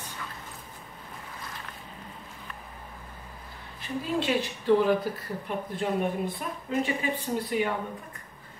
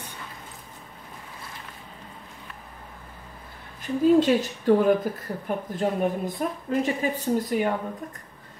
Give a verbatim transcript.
Şimdi incecik doğradık patlıcanlarımızı. Önce tepsimizi yağladık.